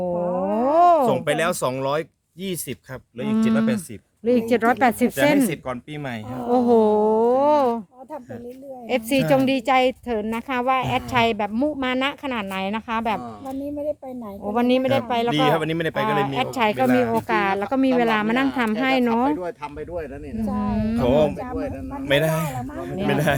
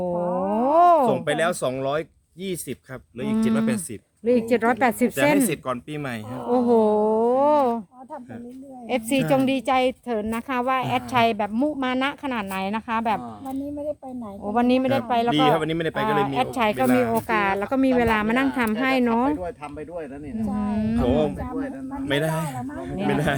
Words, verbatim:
โอ้ส่งไปแล้วสองร้อยยี่สิบครับเหลืออีกเจ็ดร้อยแปดสิบเหลืออีกเจ็ดร้อยแปดสิบเส้นจะให้เสร็จก่อนปีใหม่ครับโอ้โหทำไปเรื่อยๆ เอฟ ซี จงดีใจเถิดนะคะว่าแอดชัยแบบมุมานะขนาดไหนนะคะแบบวันนี้ไม่ได้ไปไหนโอ้วันนี้ไม่ได้ไปแล้วก็วันนี้ไม่ได้ไปก็เลยมีแอดชัยก็มีโอกาสแล้วก็มีเวลามานั่งทำให้เนาะทำไปด้วยทำไปด้วยนะนี่ใช่ไม่ได้ไม่ได้